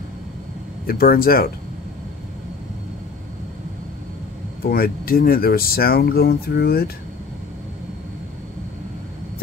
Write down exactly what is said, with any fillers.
it burns out. But when I didn't, there was sound going through it.